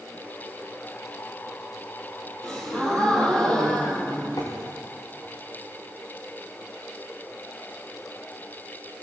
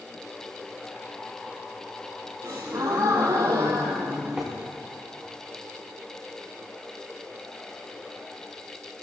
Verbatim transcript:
(no speech)